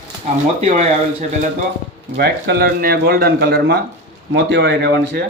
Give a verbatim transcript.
આ મોતીવાળી આવેલ છે. પહેલાં તો વ્હાઇટ કલર ને ગોલ્ડન કલરમાં મોતીવાળી રહેવાની છે.